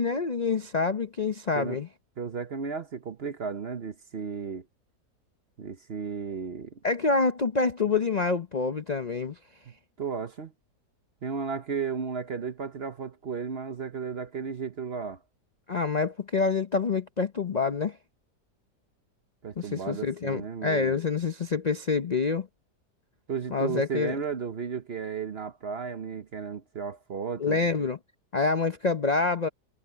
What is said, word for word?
né? Ninguém sabe, quem Porque, né? sabe? Porque o Zeca é meio assim, complicado, né? De se. De se. É que o Arthur perturba demais o pobre também. Tu acha? Tem uma lá que o moleque é doido pra tirar foto com ele, mas o Zeca deu daquele jeito lá, Ah, mas é porque ali ele tava meio que perturbado, né? Não sei se perturbado você assim, tinha. né? É, eu Meio. sei- não sei se você percebeu, Tu, mas tu é se que. lembra do vídeo que é ele na praia, o menino querendo tirar foto? Lembro. Aí a mãe fica braba.